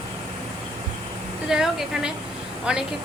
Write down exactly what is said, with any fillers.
তো যাই হোক, এখানে অনেকে